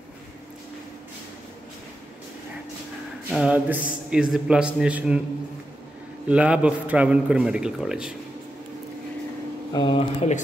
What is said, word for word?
Uh, this is the plastination lab of Travancore Medical College. Uh, I'll